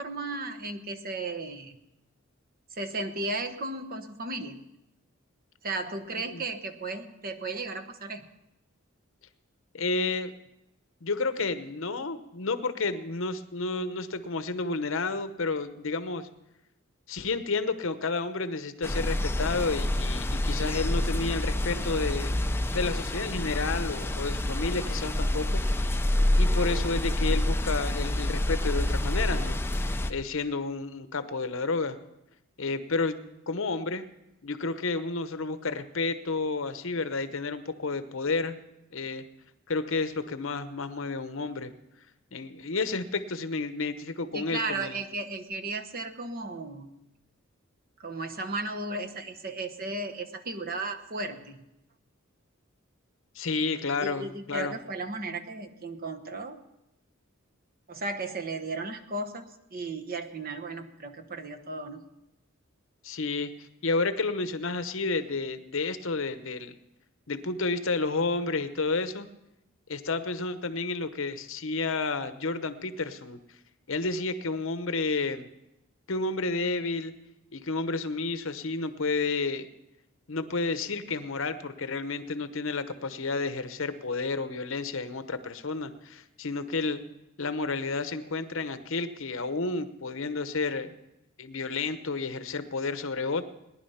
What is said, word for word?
forma en que se, se sentía él con, con su familia? O sea, ¿tú crees que, que puede, te puede llegar a pasar esto? Eh, yo creo que no, no porque no, no, no estoy como siendo vulnerado, pero digamos, sí entiendo que cada hombre necesita ser respetado y, y, y quizás él no tenía el respeto de, de la sociedad en general o, o de su familia, quizás tampoco, y por eso es de que él busca el, el respeto de otra manera, ¿no? eh, siendo un capo de la droga. Eh, pero como hombre, yo creo que uno solo busca respeto, así, ¿verdad? Y tener un poco de poder. Eh, creo que es lo que más, más mueve a un hombre. En, en ese aspecto sí me, me identifico con él. Claro, él, él quería ser como, como esa mano dura, esa, ese, ese, esa figura fuerte. Sí, claro. Y, y claro. Creo que fue la manera que, que encontró. O sea, que se le dieron las cosas y, y al final, bueno, creo que perdió todo, ¿no? Sí, y ahora que lo mencionas así de, de, de esto, de, de, del punto de vista de los hombres y todo eso, estaba pensando también en lo que decía Jordan Peterson. Él decía que un hombre, que un hombre débil y que un hombre sumiso así no puede, no puede decir que es moral porque realmente no tiene la capacidad de ejercer poder o violencia en otra persona, sino que el, la moralidad se encuentra en aquel que aún pudiendo ser violento y ejercer poder sobre otro,